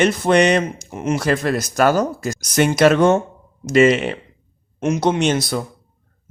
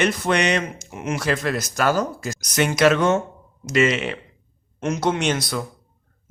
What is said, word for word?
Él fue un jefe de estado que se encargó de un comienzo